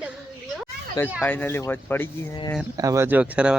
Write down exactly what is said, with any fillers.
બસ finally watch પડી ગઈ હે આ બાજુ અક્ષરા